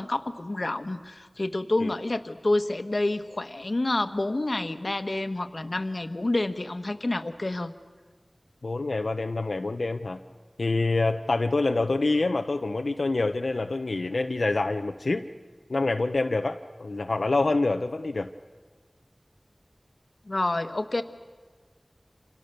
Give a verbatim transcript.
Bangkok nó cũng rộng, thì tụi tôi Ừm. nghĩ là tụi tôi sẽ đi khoảng, ơ, bốn ngày ba đêm hoặc là năm ngày bốn đêm, thì ông thấy cái nào OK hơn? bốn ngày ba đêm, năm ngày bốn đêm hả? Thì à, tại vì tôi lần đầu tôi đi ấy, mà tôi cũng muốn đi cho nhiều, cho nên là tôi nghĩ nên đi dài dài một xíu. Năm ngày bốn đêm được á, hoặc là lâu hơn nữa tôi vẫn đi được. Rồi, OK.